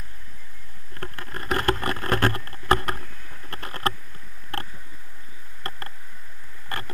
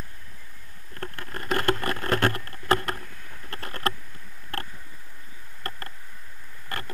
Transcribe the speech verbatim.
(no speech)